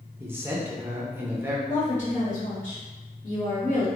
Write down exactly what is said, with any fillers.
He said to her in a very... Offer to count his watch. You are really